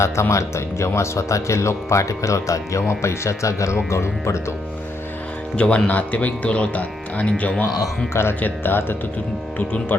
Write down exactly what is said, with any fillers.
हाता मारतं, जेव्हा स्वतःचे लोक पाठ फिरवतात, जेव्हा पैशाचा गर्व गळून पडतो, जेव्हा नातेवाईक दुरवतात आणि जेव्हा अहंकाराचे दात तुटून तुटून पडतात